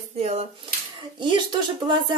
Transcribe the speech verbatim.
сделала. И что же была за